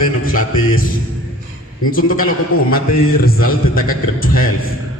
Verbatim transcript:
Untuk latih, untuk kalau kamu mati result tentang grade twelve.